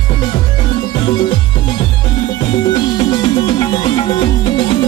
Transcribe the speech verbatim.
(no speech)